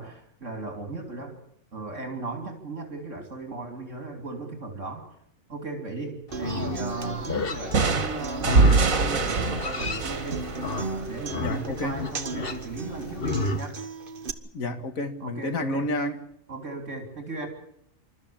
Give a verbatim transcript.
là là ổn nhất rồi đó. Ờ, em nói nhắc nhắc đến cái đoạn storyboard em mới nhớ là em quên mất cái phần đó. Ok vậy đi. Thì dạ ok, mình tiến hành luôn nha anh. Ok ok, thank you em.